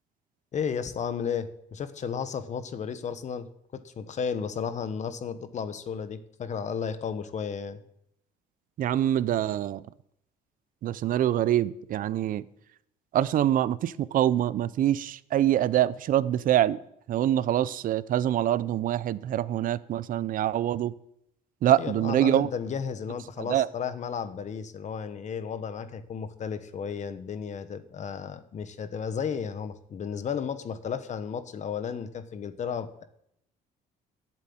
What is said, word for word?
ايه يا اسطى، عامل ايه؟ ما شفتش اللي حصل في ماتش باريس وارسنال؟ كنتش متخيل بصراحه ان ارسنال تطلع بالسهوله دي، كنت فاكر على الاقل هيقاوموا شويه يعني. يا عم ده ده سيناريو غريب يعني. ارسنال ما ما فيش مقاومه، ما فيش اي اداء، ما فيش رد فعل. احنا قلنا خلاص اتهزموا على ارضهم، واحد هيروحوا هناك مثلا يعوضوا. لا ايوه، اللي هو دول على الاقل انت رجعوا مجهز اللي هو انت نفس خلاص انت رايح الاداء. ملعب باريس، اللي هو يعني ايه الوضع معاك هيكون مختلف شويه، الدنيا هتبقى مش هتبقى زي يعني. هو مخ- بالنسبه لي الماتش ما اختلفش عن الماتش الاولاني اللي كان في انجلترا.